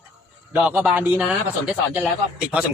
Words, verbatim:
ดอกก็บานดีนะผสมเกสรกันแล้วก็ติดพอสม